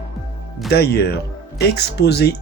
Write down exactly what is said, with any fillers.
D'ailleurs, exposer